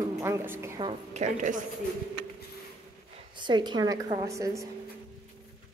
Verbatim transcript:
Manga's characters. Satanic crosses.